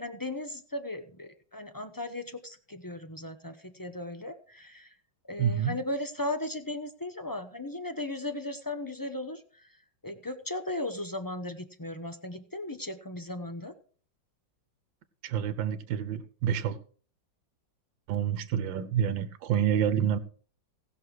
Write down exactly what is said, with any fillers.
Yani deniz tabii, eee, hani, Antalya'ya çok sık gidiyorum zaten, Fethiye de öyle. Hı Eee, hı. hani, böyle sadece deniz değil ama, hani, yine de yüzebilirsem güzel olur. Eee, Gökçeada'ya uzun zamandır gitmiyorum aslında. Gittin mi hiç yakın bir zamanda? Çağla'ya ben de gideli bir beş altı olmuştur ya. Yani Konya'ya geldiğimden